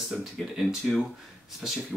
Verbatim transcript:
system to get into, especially if you